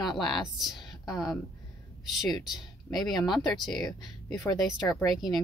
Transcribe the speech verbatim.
not last, um, shoot, maybe a month or two before they start breaking and